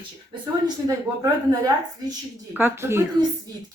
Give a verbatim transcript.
На сьогоднішній день було проведено ряд слідчих дій. Допитані свідки.